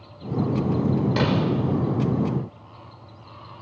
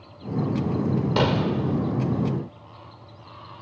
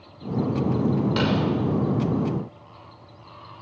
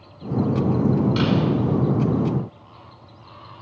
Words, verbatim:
(no speech)